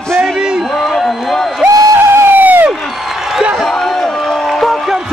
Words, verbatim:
baby!